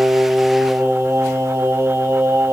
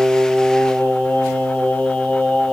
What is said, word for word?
(no speech)